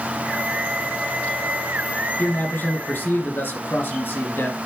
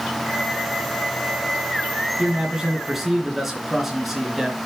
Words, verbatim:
Here, navigators perceived the vessel crossing the sea of death.